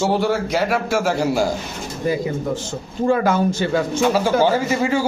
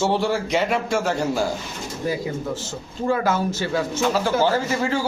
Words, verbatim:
কবুতরের গেট আপটা দেখেন না, দেখেন দর্শক পুরো ডাউন শেপ। আর তো ঘরের ভিতরে ভিডিও